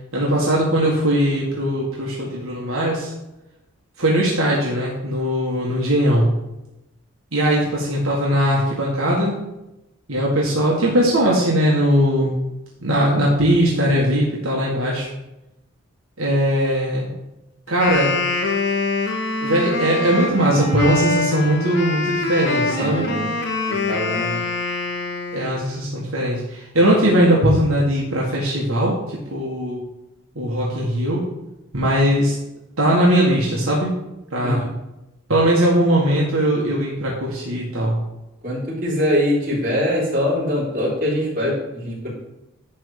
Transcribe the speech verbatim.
Ano passado, quando eu fui pro, pro show de Bruno Mars, foi no estádio, né? No, no Engenhão. E aí, tipo assim, eu tava na arquibancada, e aí o pessoal, tinha o pessoal assim, né? No, na, na pista, área V I P e tal, lá embaixo. É, cara, velho, é, é muito massa, pô, é uma sensação muito, muito diferente, sabe? É uma sensação diferente. Eu não tive ainda a oportunidade de ir pra festival, tipo o Rock in Rio, mas tá na minha lista, sabe? Pra, pelo menos em algum momento eu, eu ir pra curtir e tal. Quando tu quiser ir e tiver, é só me dar um toque que a gente vai. A gente